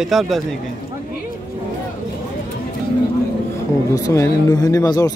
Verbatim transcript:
Yeter biraz ne? O dostum yani Nuhuni mazor